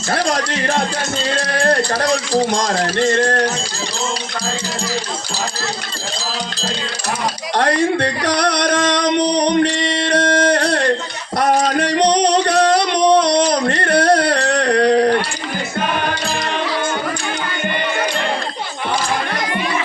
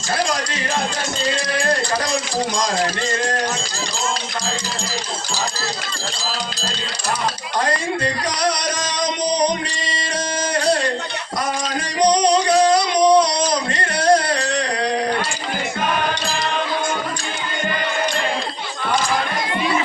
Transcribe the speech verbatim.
கணபதி ராஜ நீரே கடவுள் குமார நீரே ஐந்து காரமும் நீரே ஆனை மோகமும் நீரே